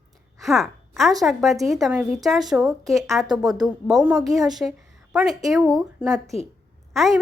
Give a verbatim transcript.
હા, આ શાકભાજી તમે વિચારશો કે આ તો બધું બહુ મોંઘી હશે, પણ એવું નથી. આ